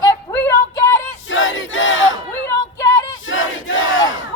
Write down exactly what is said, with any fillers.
If we don't get it, shut it down. If we don't get it, shut it down.